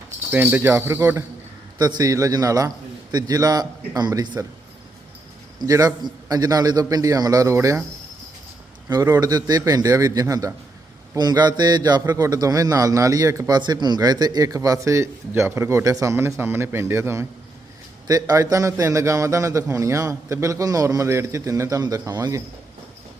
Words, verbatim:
ਪਿੰਡ ਜਾਫਰਕੋਟ, ਤਹਿਸੀਲ ਅਜਨਾਲਾ ਤੇ ਜ਼ਿਲ੍ਹਾ ਅੰਮ੍ਰਿਤਸਰ। ਜਿਹੜਾ ਅਜਨਾਲੇ ਤੋਂ ਭਿੰਡੀਆਂ ਵਾਲਾ ਰੋਡ ਆ, ਉਹ ਰੋਡ ਦੇ ਉੱਤੇ ਪਿੰਡ ਆ ਵੀਰ ਜਨਾਂ ਦਾ। ਪੂੰਗਾ ਤੇ ਜਾਫਰਕੋਟ ਦੋਵੇਂ ਨਾਲ ਨਾਲ ਹੀ ਆ, ਇੱਕ ਪਾਸੇ ਪੂੰਗਾ ਹੈ ਤੇ ਇੱਕ ਪਾਸੇ ਜਾਫਰਕੋਟ ਹੈ, ਸਾਹਮਣੇ ਸਾਹਮਣੇ ਪਿੰਡ ਆ ਦੋਵੇਂ। ਤੇ ਅੱਜ ਤੁਹਾਨੂੰ ਤਿੰਨ ਗਾਵਾਂ ਤੁਹਾਨੂੰ ਦਿਖਾਉਣੀਆਂ ਵਾ ਤੇ ਬਿਲਕੁਲ ਨੋਰਮਲ ਰੇਟ 'ਚ ਤਿੰਨੇ ਤੁਹਾਨੂੰ ਦਿਖਾਵਾਂਗੇ।